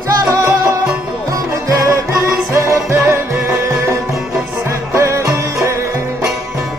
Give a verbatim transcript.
(no speech)